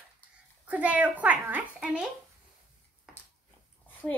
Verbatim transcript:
because they're quite nice. Emmy?